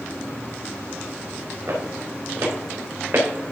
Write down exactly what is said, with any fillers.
(no speech)